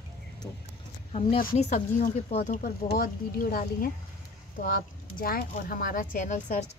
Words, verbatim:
तो हमने अपनी सब्जियों के पौधों पर बहुत वीडियो डाली हैं, तो आप जाएं और हमारा चैनल सर्च